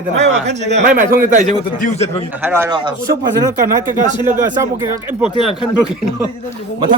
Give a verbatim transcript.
ไม่ว่าขั้นสิไม่หมายถึงแต่ยังตัวดิวจะเป็นให้เราซุปภาษาการนักการศิลปะสามโมงกันเอ็มพอร์ตกันขั้นโปรแกรม